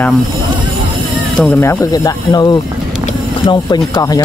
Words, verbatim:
làm trong cái méo cái đại nô nông pin cò